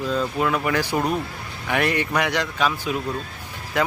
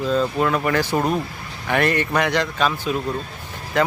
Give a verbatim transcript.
पूर्णपणे सोडवू आणि एक महिन्याच्या काम सुरू करू. त्या